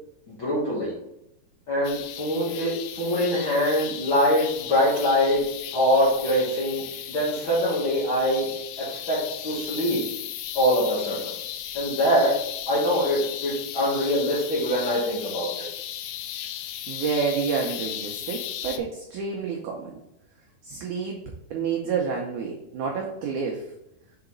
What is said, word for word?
brutally. And phone, i- phone in hand, light, bright light, thoughts racing. Then suddenly I expect to sleep all of a sudden. And that, I know it's, it's unrealistic when I think about it. Very unrealistic, but extremely common. Sleep needs a runway, not a cliff.